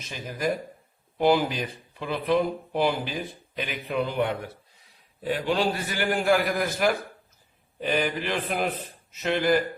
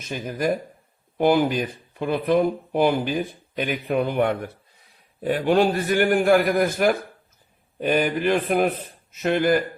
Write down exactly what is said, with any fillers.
Bu şekilde on bir proton, on bir elektronu vardır. Bunun diziliminde arkadaşlar biliyorsunuz şöyle